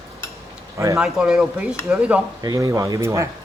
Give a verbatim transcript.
And my little piece. Here we go. Here, give me one. Give me one. Here.